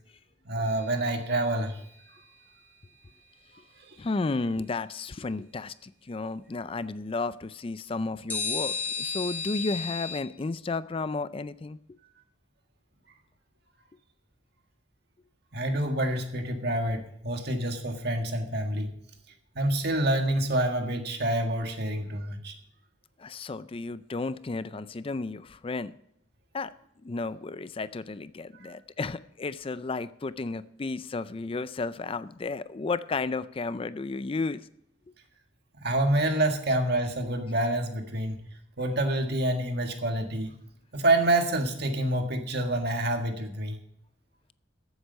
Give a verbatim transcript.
uh, when I travel. Hmm, that's fantastic. You know, now I'd love to see some of your work. So, do you have an Instagram or anything? I do, but it's pretty private, mostly just for friends and family. I'm still learning, so I'm a bit shy about sharing too much. So, do you don't consider me your friend? Ah, no worries, I totally get that. It's uh, like putting a piece of yourself out there. What kind of camera do you use? I have a mirrorless camera is a good balance between portability and image quality. I find myself taking more pictures when I have it with me.